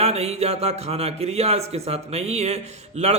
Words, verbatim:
नहीं जाता, खाना क्रिया इसके साथ नहीं है, लड़